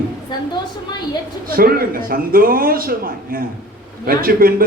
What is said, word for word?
சந்தோஷமாய் ஏற்றுக்கொள்ளுங்கள். சொல்லுங்க, சந்தோஷமாய். ரட்சிப்பு என்பது